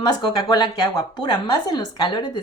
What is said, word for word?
más Coca-Cola que agua pura, más en los calores de